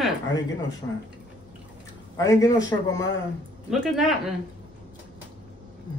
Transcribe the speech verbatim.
I didn't get no shrimp. I didn't get no shrimp on mine. Look at that one.